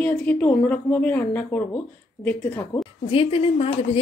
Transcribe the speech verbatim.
আজকে একটু অন্যরকমভাবে রান্না করব, দেখতে থাকুন। যে তেলে মাছ ভেজে